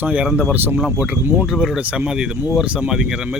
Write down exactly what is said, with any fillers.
இறந்த வருஷம்லாம் போட்டிருக்கு. மூன்று பேரோட சமாதி, இது மூவர் சமாதிங்கிற மாதிரி